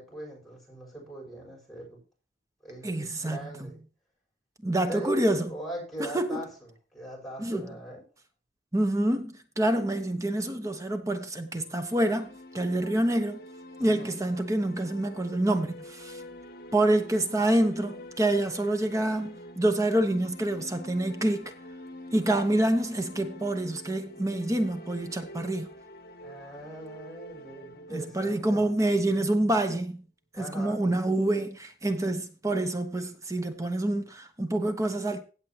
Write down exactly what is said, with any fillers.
pues entonces no se podrían hacer edificios Exacto. grandes. Dato Pero, curioso. oh, qué datazo, qué datazo, ¿eh? Ujú. Claro, Medellín tiene sus dos aeropuertos, el que está afuera, que es el de Río Negro, y el que está dentro, que nunca se me acuerdo el nombre. Por el que está adentro, que allá solo llega dos aerolíneas, creo, Satena y Click, y cada mil años, es que por eso es que Medellín no ha podido echar para arriba. Ah, Es para, y como interesante. Medellín es un valle, es como Ajá. una V, entonces por eso, pues si le pones un, un poco de cosas al